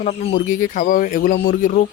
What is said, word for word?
এখন আপনার মুরগিকে খাওয়াবে, এগুলো মুরগির রোগ